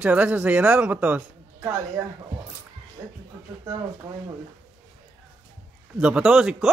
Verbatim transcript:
Muchas gracias, ¿se llenaron para todos? Cali, ya. Estos estamos comiendo. ¿Los para todos y